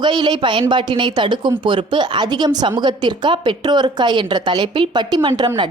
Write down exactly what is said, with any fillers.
புகையிலை பயன்பாட்டினை தடுக்கும் பொறுப்பு அதிகம் சமூகத்திற்கா பெற்றோருக்கா என்ற தலைப்பில் பட்டிமன்றம்